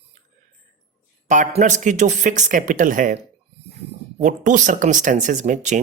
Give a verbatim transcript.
partners की जो fix capital है वो टू सर्कमस्टेंसेस में चेंज